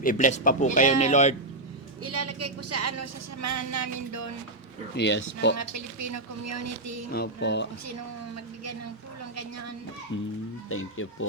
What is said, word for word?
I-bless pa po Ila, kayo ni Lord. Ilalagay ko sa ano, sa samahan namin doon. Yes po. Ng Filipino community. Opo. Kung sinong magbigay ng tulong, ganyan. Mm, thank you po.